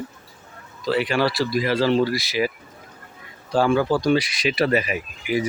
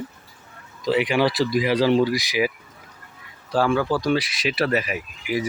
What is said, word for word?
তো এখানে হচ্ছে দুই হাজার মুরগির শেড। তো আমরা প্রথমে শেডটা দেখাই। এই যে